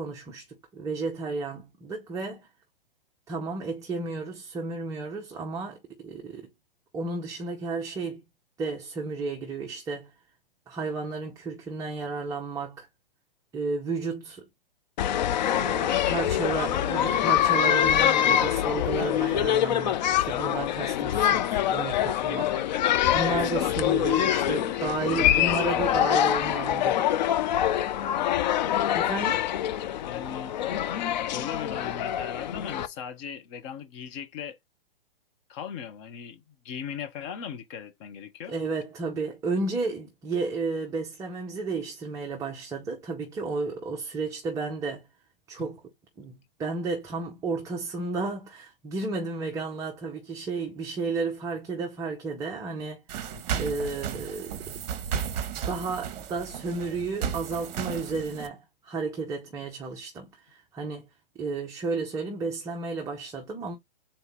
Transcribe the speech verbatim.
konuşmuştuk. Vejetaryandık ve tamam et yemiyoruz, sömürmüyoruz ama e, onun dışındaki her şey de sömürüye giriyor. İşte hayvanların kürkünden yararlanmak, e, vücut parçalar, parçalarından bunlar da sömürüyor. Dahil, bunlara da dahil olmalı. Sadece veganlık giyecekle kalmıyor mu? Hani giyimine falan da mı dikkat etmen gerekiyor? Evet tabii. Önce ye, e, beslenmemizi değiştirmeyle başladı. Tabii ki o, o süreçte ben de çok ben de tam ortasında girmedim veganlığa, tabii ki şey bir şeyleri fark ede fark ede hani e, daha da sömürüyü azaltma üzerine hareket etmeye çalıştım. Hani e, şöyle söyleyeyim, beslenmeyle başladım ama